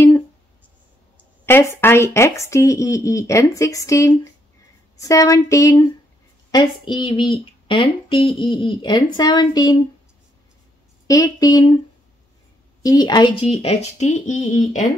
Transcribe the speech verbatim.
S I X T E E N sixteen, seventeen, S E V N T E E N seventeen, eighteen, E I G H T E E N